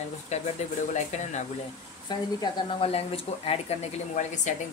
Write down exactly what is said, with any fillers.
Subscribe कर दे, video को like करना ना भूलें। फाइनली क्या करना होगा, लैंग्वेज को ऐड करने के लिए मोबाइल के सेटिंग